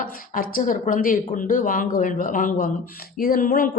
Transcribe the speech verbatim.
அர்ச்சகர் குழந்தையை கொண்டு வாங்க வேண்டும் வாங்குவாங்க. இதன் மூலம்